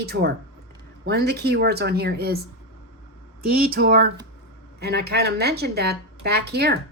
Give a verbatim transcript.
Detour. One of the keywords on here is detour. And I kind of mentioned that back here.